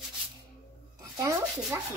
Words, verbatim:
Tao nó kịp bắt